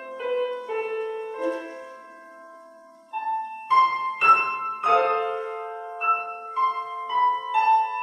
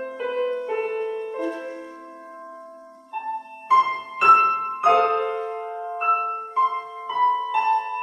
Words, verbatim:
(no speech)